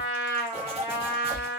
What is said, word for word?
(no speech)